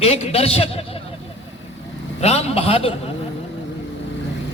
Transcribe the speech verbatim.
एक दर्शक राम बहादुर